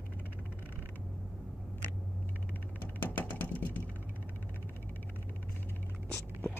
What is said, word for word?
ちょっと